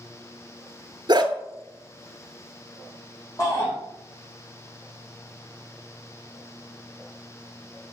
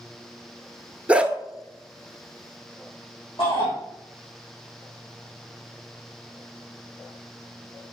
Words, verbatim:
(no speech)